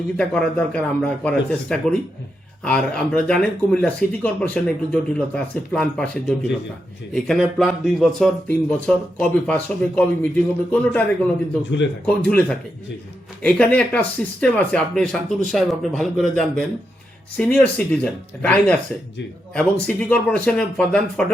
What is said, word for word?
সহযোগিতা করার দরকার আমরা করার চেষ্টা করি। আর আমরা জানেন কুমিল্লা সিটি কর্পোরেশনে একটু জটিলতা আছে, প্ল্যান পাসের জটিলতা। এখানে প্ল্যান দুই বছর তিন বছর কবে পাস হবে, কবে মিটিং হবে, কোনোটারে কোনো কিন্তু ঝুলে থাকে। এখানে একটা সিস্টেম আছে, আপনি শান্তনু সাহেব আপনি ভালো করে জানবেন, সিনিয়র সিটিজেন একটা আইন আছে এবং সিটি কর্পোরেশনের প্রধান